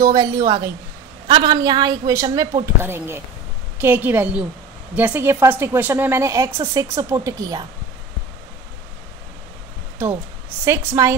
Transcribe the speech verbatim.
दो वैल्यू आ गई। अब हम यहाँ इक्वेशन में पुट करेंगे k की वैल्यू। जैसे ये फर्स्ट इक्वेशन में मैंने x सिक्स पुट किया तो सिक्स माइनस